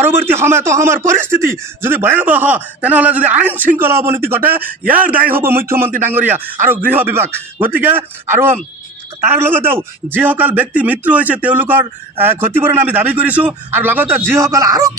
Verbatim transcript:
পরবর্তী সময়ত আমার পরিস্থিতি যদি ভয়াবহ তেনেহলে যদি আইন শৃঙ্খলা অবনতি ঘটে ইয়ার দায়ী হব মুখ্যমন্ত্রী ডাঙরিয়া আর গৃহ বিভাগ। গতিকে আর তার লগতেও যিসকল ব্যক্তি মৃত্যু হয়েছে তেওঁলোকৰ ক্ষতিপূরণ আমি দাবী কৰিছোঁ আৰু লগতে যিসকল আৰু